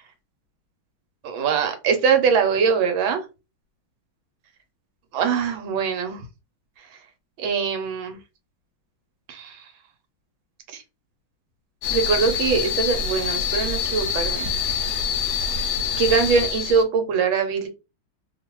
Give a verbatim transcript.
Va, esta te la doy yo, ¿verdad? Ah, bueno. em, recuerdo que esta, bueno, espero no equivocarme. ¿Qué canción hizo popular a Billie?